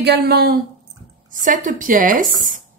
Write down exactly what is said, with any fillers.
Également cette pièce